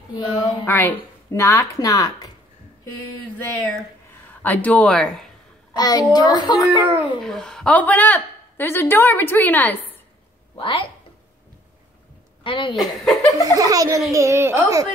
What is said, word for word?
Yeah. All right. Knock, knock. Who's there? A door. A, a door. door. Open up. There's a door between us. What? I don't get it. I don't get it. Open